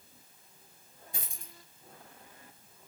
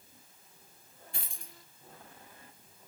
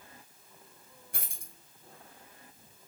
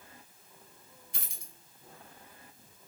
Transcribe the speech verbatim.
(no speech)